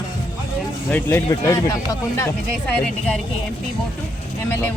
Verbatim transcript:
తప్పకుండా విజయసాయి రెడ్డి గారికి MP vote, MLA